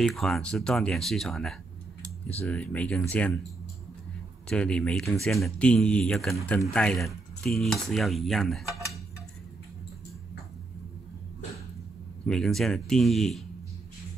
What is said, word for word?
这一款是断点续传的，就是没根线。这里没根线的定义要跟灯带的定义是要一样的。没根线的定义